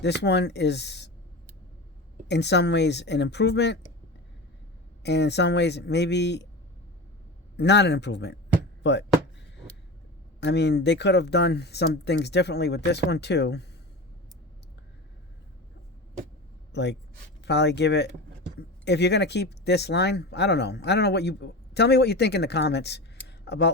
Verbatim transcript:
This one is in some ways an improvement, and in some ways maybe not an improvement. But I mean, they could have done some things differently with this one too. Like, probably give it, if you're gonna keep this line, I don't know. I don't know what you, tell me what you think in the comments about